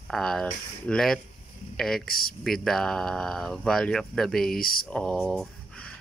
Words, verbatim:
uh, let x be the value of the base of